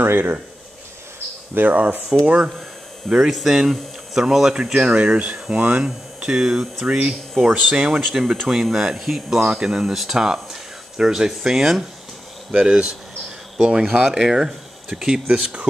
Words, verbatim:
Generator. There are four very thin thermoelectric generators, one, two, three, four, sandwiched in between that heat block and then this top. There is a fan that is blowing hot air to keep this cool.